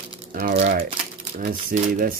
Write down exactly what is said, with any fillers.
All right. Let's see. Let's